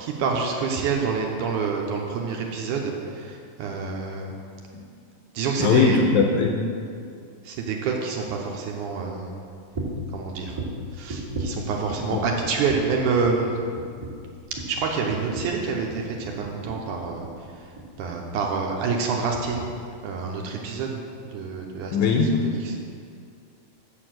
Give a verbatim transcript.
qui part jusqu'au ciel dans, les, dans, le, dans le premier épisode. Euh, disons que c'est ah oui, des, tout à fait. C'est des codes qui sont pas forcément, euh, comment dire, qui sont pas forcément habituels. Même, euh, je crois qu'il y avait une autre série qui avait été faite il y a pas longtemps par, par, par euh, Alexandre Astier, euh, un autre épisode de, de Astérix. Oui.